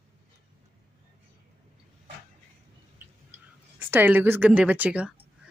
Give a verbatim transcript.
Style देखो इस गंदे बच्चे का।